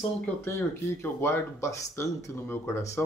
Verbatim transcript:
que eu tenho aqui, que eu guardo bastante no meu coração,